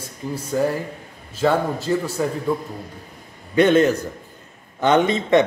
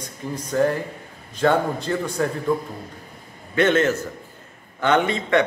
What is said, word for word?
que encerre já no dia do servidor público. Beleza. A Limpa